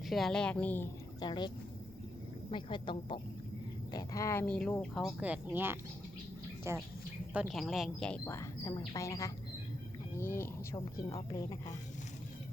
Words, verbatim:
เครือแรกนี่จะเล็กไม่ค่อยตรงปกแต่ถ้ามีลูกเขาเกิดอย่างเงี้ยจะต้นแข็งแรงใหญ่กว่าเสมอไปนะคะอันนี้ชม King of Red นะคะ